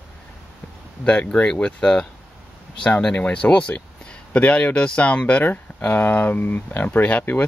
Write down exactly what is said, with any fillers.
that great with uh, sound anyway, so we'll see. But the audio does sound better, um, and I'm pretty happy with it.